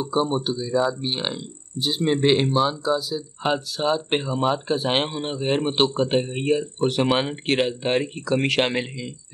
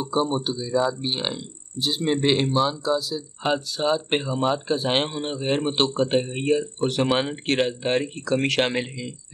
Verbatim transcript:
तो कम मुतग़य्यरात भी आईं, जिसमें बेईमान कासिद, हादसात, पैगामात का ज़ाया होना, गैर मुतवक्का तग़य्युर और ज़मानत की राज़दारी की कमी शामिल हैं।